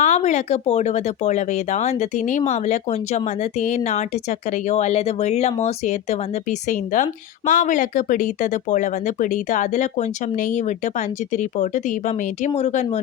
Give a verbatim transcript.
மாவிளக்கு போடுவது போலவே தான் இந்த தினை மாவில் கொஞ்சம் வந்து தேன் நாட்டு சர்க்கரையோ அல்லது வெள்ளமோ சேர்த்து வந்து பிசைந்து மாவிளக்கு பிடித்தது போல வந்து பிடித்து அதில் கொஞ்சம் நெய் விட்டு பஞ்சு திரி போட்டு தீபம் ஏற்றி முருகன்